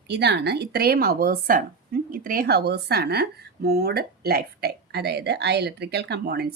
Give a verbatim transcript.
ഇതാണ് ഇത്രയും അവേഴ്സാണ് ഇത്രയും ഹവേഴ്സാണ് മോഡ് ലൈഫ് ടൈം. അതായത് ആ ഇലക്ട്രിക്കൽ കമ്പോണൻസ്